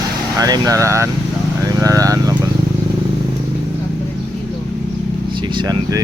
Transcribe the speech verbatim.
Anim na raan. Anim na raan lang. six hundred.